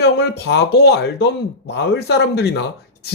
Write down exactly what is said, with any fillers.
명을 과거 알던 마을 사람들이나